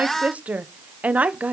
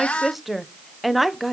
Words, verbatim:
my sister, and I've got